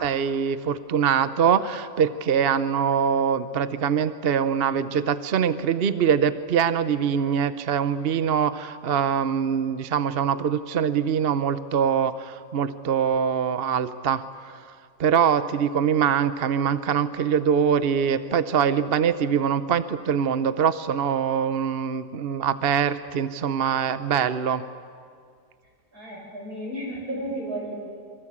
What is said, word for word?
sei fortunato perché hanno praticamente una vegetazione incredibile ed è pieno di vigne, c'è un vino, ehm, diciamo, c'è una produzione di vino molto, molto alta. Però ti dico, mi manca, mi mancano anche gli odori, e poi so, i libanesi vivono un po' in tutto il mondo, però sono mm, aperti, insomma, è bello.